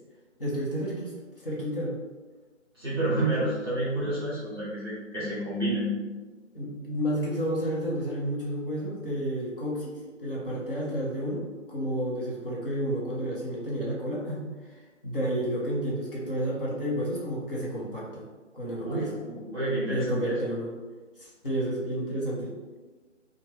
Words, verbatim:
Estuviste cerqui- cerquita. Sí, pero me resulta bien curioso eso, o sea, que se, que se combinen. Más que todo, ¿sabes de dónde salen muchos los huesos? Del coxis, de la parte de atrás de uno, como donde se supone que uno cuando era simio tenía la cola. De ahí lo que entiendo es que toda esa parte de huesos como que se compacta cuando uno Uy, crece uy, qué y se interesante convierte en eso. uno. Sí, eso es bien interesante.